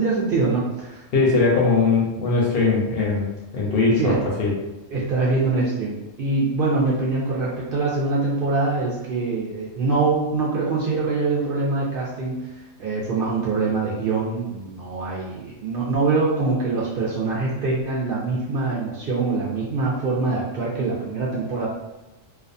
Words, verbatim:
Tiene sentido, ¿no? Sí, sería como un, un stream en, en Twitch Sí, o algo así. estarás viendo un stream. Y bueno, mi opinión con respecto a la segunda temporada es que eh, no, no creo, considero que haya habido un problema de casting, eh, fue más un problema de guión. No hay, no, no veo como que los personajes tengan la misma emoción, la misma forma de actuar que en la primera temporada.